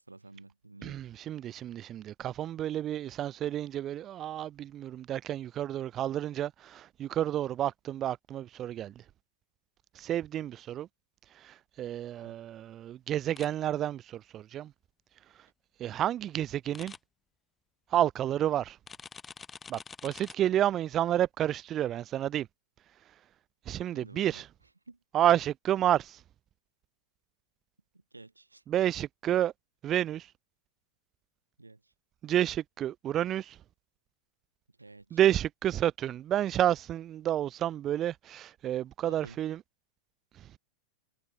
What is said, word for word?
Sıra sende. Dinliyorum. Şimdi şimdi şimdi kafamı böyle bir sen söyleyince böyle aa bilmiyorum derken yukarı doğru kaldırınca yukarı doğru baktım ve aklıma bir soru geldi. Sevdiğim bir soru. Ee, gezegenlerden bir soru soracağım. E, hangi gezegenin halkaları var? Bak basit geliyor ama insanlar hep karıştırıyor ben sana diyeyim. Şimdi bir A şıkkı Mars, Geç. B şıkkı Venüs, Geç. C şıkkı Uranüs, Geç. D şıkkı Satürn. Ben şahsında olsam böyle e, bu kadar film